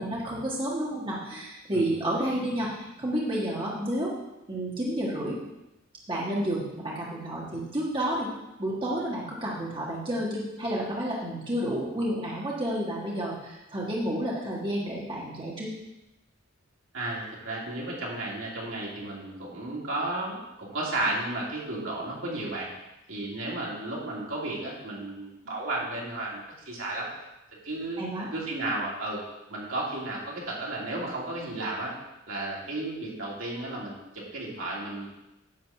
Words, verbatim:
nó không có sớm, đúng hông nào? Thì ở đây đi nha, không biết bây giờ nếu, ừm, chín giờ rưỡi bạn lên giường và bạn cầm điện thoại thì trước đó đi, buổi tối đó bạn có cầm điện thoại bạn chơi chưa? Hay là bạn cảm thấy là, ừm, chưa đủ, nguyên một ngày hổng có chơi và bây giờ thời gian ngủ là cái thời gian để bạn giải trí? À, thì thật ra nếu mà trong ngày nha, trong ngày thì mình cũng có cũng có xài nhưng mà cái cường độ nó hông có nhiều bạn. Thì nếu mà lúc mình có việc á, mình bỏ qua một bên thôi à, mình ít khi xài lắm. Thì cứ Hay quá! cứ khi nào mà ừ, mình có khi nào có cái tật đó là nếu mà không có cái gì làm á, là cái việc đầu tiên á là mình chụp cái điện thoại mình